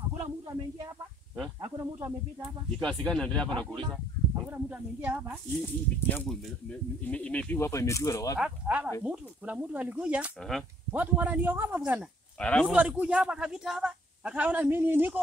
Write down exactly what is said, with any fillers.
Hakuna mtu ameingia hapa? Eh? Hakuna mtu amepita hapa? Ikasi gani naendelea hapa na kuuliza? Hakuna mtu ameingia hapa? Hii hii biti yangu imepigwa hapa, imepigwa na wapi? Hapa mtu, kuna mtu alikuja. Aha. Watu wananiogopa bwana. Mtu alikuja hapa kabita hapa, akaona mimi niko